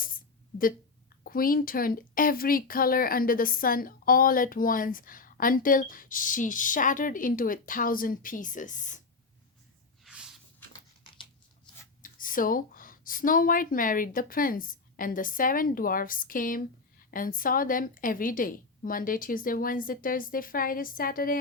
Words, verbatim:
The queen turned every color under the sun all at once until she shattered into a thousand pieces. So Snow White married the prince, and the seven dwarfs came and saw them every day, Monday, Tuesday, Wednesday, Thursday, Friday, Saturday,